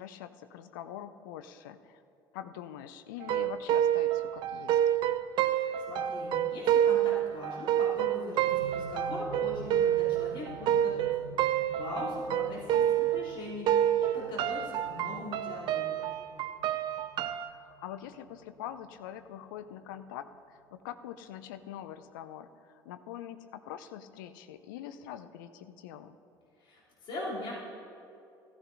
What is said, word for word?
возвращаться к разговору позже. Как думаешь? Или вообще оставить все как есть? Смотри, если контакт важен, попробуй вернуться к разговору позже, когда человек будет готов. Пауза помогает снизить напряжение и подготовиться к новому диалогу. А вот если после паузы человек выходит на контакт, вот как лучше начать новый разговор? Напомнить о прошлой встрече или сразу перейти к делу? В целом, я